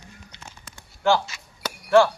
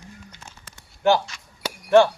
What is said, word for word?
Da. Da.